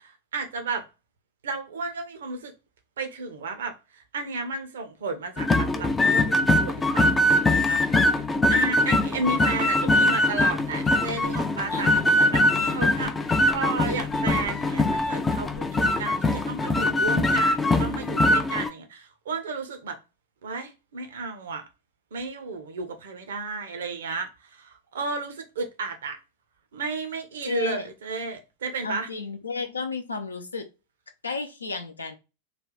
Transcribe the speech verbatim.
อาจจะแบบเราอ้วนก็มีความรู้สึกไปถึงว่าแบบอันเนี้ยมันส่งผลมาจากการแบบว่าเราเป็นคนอ่าไอ้เอ็มมีแฟนอะจะมีมาตลอดนะเช่นภาษาเขาถามพอเราอยากแฟนถ้าเกิดเขามีงานที่ต้องมาอยู่ร่วมงานต้องมาอยู่ด้วยกันอย่างเงี้ยอ้วนจะรู้สึกแบบไว้ายไม่เอาอ่ะไม่อยู่อยู่กับใครไม่ได้อะไรอย่างเงี้ยเออรู้สึกอึดอัดอ่ะไม่ไม่อินเจ๊เลยเจ๊เจ๊เป็นเอาปะจริงเจ๊ก็มีความรู้สึกใกล้เคียงกัน